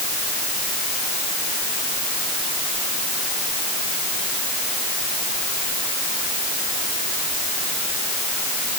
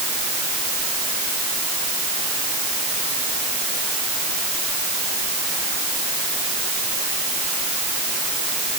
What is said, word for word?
(no speech)